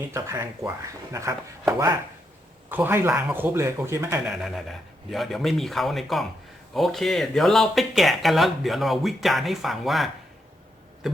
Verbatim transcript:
จะแพงกว่านะครับแต่ว่าเขาให้รางมาครบเลยโอเคไหมน่ะน่ะน่ะเดี๋ยวเดี๋ยวไม่มีเขาในกล้องโอเคเดี๋ยวเราไปแกะกันแล้วเดี๋ยวเราวิจารณ์ให้ฟังว่า